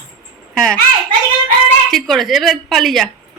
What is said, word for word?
হ্যাঁ ঠিক করেছে, এবার পালিয়ে যা।